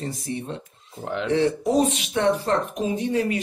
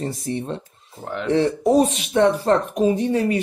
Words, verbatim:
defensiva, claro. uh, ou se está de facto com um dinamismo